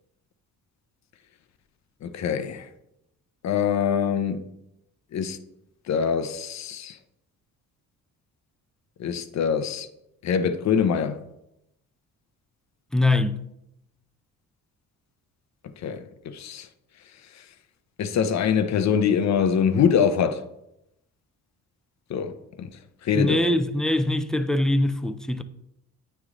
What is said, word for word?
Okay. Ähm, ist das, ist das Herbert Grönemeyer? Nein, Okay. Gibt's, ist das eine Person, die immer so einen Hut auf hat? So, und redet immer. nee, ist- nee, ist nicht der Berliner Fuzzi.